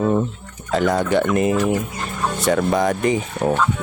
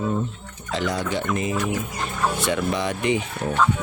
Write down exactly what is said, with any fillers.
alaga ni Sir Buddy. Oh.